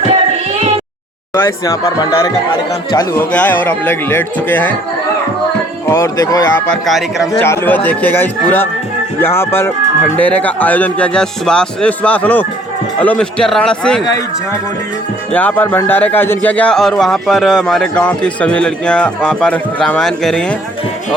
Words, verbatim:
Guys यहाँ पर भंडारे का कार्यक्रम चालू हो गया है और हम लोग लेट चुके हैं और देखो यहाँ पर कार्यक्रम चालू है। देखिए गाइस पूरा यहाँ पर भंडारे का आयोजन किया गया। Subhash Subhash hello hello mister Rana Singh, यहाँ पर भंडारे का आयोजन किया गया और वहाँ पर हमारे गांव की सभी लड़कियाँ वहाँ पर रामायण कह रही हैं।